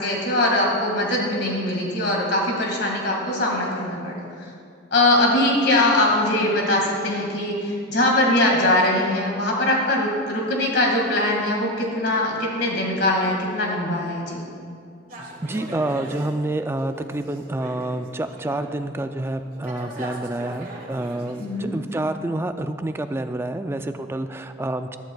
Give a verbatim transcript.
गए थे और आपको मदद भी नहीं मिली थी और काफ़ी परेशानी का आपको सामना करना पड़ा। अ, अभी क्या आप मुझे बता सकते हैं कि जहाँ पर भी आप जा रहे हैं, वहाँ पर आपका रुक रुकने का जो प्लान है वो कितना कितने दिन का है, कितना लंबा है? जी। जी अ, जो हमने अ, तकरीबन अ, चा चार दिन का जो है अ, प्लान बनाया है। अ, च चार दिन वहाँ रुकने का प्लान बनाया है। वैसे टोटल अ